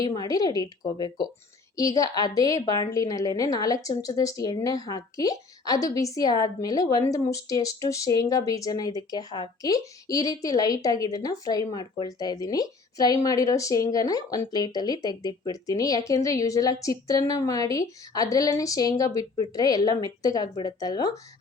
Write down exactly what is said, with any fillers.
ಮಾಡಿ ರೆಡಿ ಇಟ್ಕೋಬೇಕು. ಈಗ ಅದೇ ಬಾಣಲಿನಲ್ಲೇ ನಾಲ್ಕು ಚಮಚದಷ್ಟು ಎಣ್ಣೆ ಹಾಕಿ ಅದು ಬಿಸಿ ಆದಮೇಲೆ ಒಂದು ಮುಷ್ಟಿಯಷ್ಟು ಶೇಂಗಾ ಬೀಜನ ಇದಕ್ಕೆ ಹಾಕಿ ಈ ರೀತಿ ಲೈಟಾಗಿ ಇದನ್ನು ಫ್ರೈ ಮಾಡ್ಕೊಳ್ತಾ ಇದ್ದೀನಿ. ಫ್ರೈ ಮಾಡಿರೋ ಶೇಂಗಾನ ಒಂದು ಪ್ಲೇಟಲ್ಲಿ ತೆಗೆದಿಟ್ಬಿಡ್ತೀನಿ. ಯಾಕೆಂದರೆ ಯೂಶ್ವಲಾಗಿ ಚಿತ್ರಾನ್ನ ಮಾಡಿ ಅದರಲ್ಲೇ ಶೇಂಗಾ ಬಿಟ್ಬಿಟ್ರೆ ಎಲ್ಲ ಮೆತ್ತಗಾಗ್ಬಿಡುತ್ತಲ್ವ,